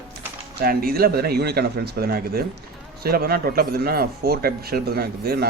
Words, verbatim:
And இதில் பார்த்தீங்கன்னா யூனிக்கான ஃப்ரெண்ட்ஸ் பார்த்தீங்கன்னா இருக்குது. ஸோ இதில் பார்த்தீங்கன்னா டோட்டலாக பார்த்தீங்கன்னா ஃபோர் டைப் ஷெல் பார்த்தீங்கன்னா இருக்குது.